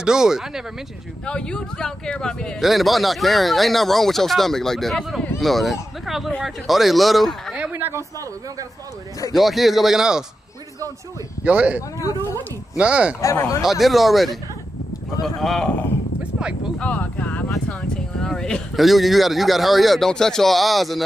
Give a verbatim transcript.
Do it. I never mentioned you. No, you don't care about me. That ain't about not caring. Ain't nothing wrong with your stomach like that. No, it ain't. Look how little our chicken. Oh, they little? And we're not going to swallow it. We don't got to swallow it. Y'all kids go back in the house. We just going to chew it. Go ahead. You do it with me. Nah. Oh. I did it already. Oh. It smells like poop. Oh, God. My tongue tingling already. You, you got to you gotta hurry up. Don't touch your eyes and